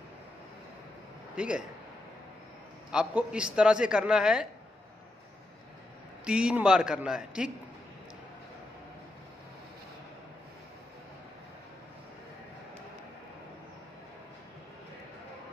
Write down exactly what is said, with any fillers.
ठीक है, आपको इस तरह से करना है, तीन बार करना है। ठीक,